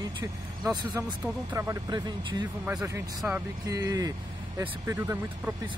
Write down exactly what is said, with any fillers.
Nós fizemos todo um trabalho preventivo, mas a gente sabe que esse período é muito propício